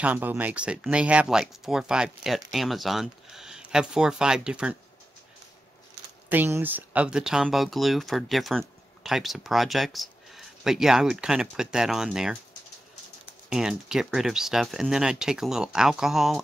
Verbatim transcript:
Tombow makes it. And they have like four or five at Amazon. Have four or five different things of the Tombow glue for different types of projects. But yeah, I would kind of put that on there and get rid of stuff. And then I'd take a little alcohol